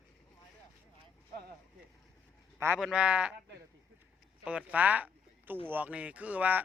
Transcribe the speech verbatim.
ป้าเพิ่นว่าเปิดฟ้าตู้ออกนี่คือว่า